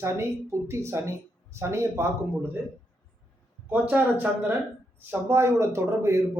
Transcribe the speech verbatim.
சனி புத்தி சனி சனியை பார்க்கும் பொழுது கோச்சார சந்திரன் செவ்வாயோட தொடர்பு ஏற்படும்.